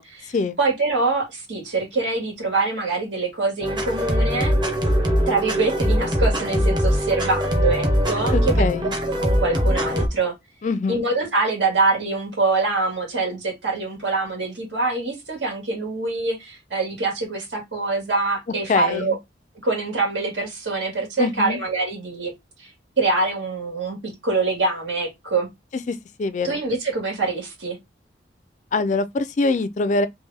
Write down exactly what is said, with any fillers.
Sì. Poi però sì, cercherei di trovare magari delle cose in comune, tra virgolette "di nascosto", nel senso osservando, ecco, che Okay. faccio con qualcun altro, in Mh-mh. modo tale da dargli un po' l'amo, cioè il gettargli un po' l'amo del tipo: "Ah, hai visto che anche lui, ehm, gli piace questa cosa?" E Okay. farlo con entrambe le persone per cercare Mh-mh. magari di creare un un piccolo legame, ecco. Sì, sì, sì, sì, è Tu vero. invece come faresti? Allora, forse io gli trovere